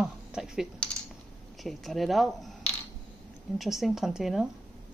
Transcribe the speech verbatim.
Oh, tight fit. Okay, cut it out. Interesting container.